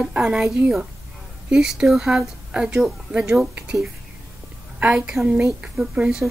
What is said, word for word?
an idea. You still have a joke, the joke teeth. I can make the princess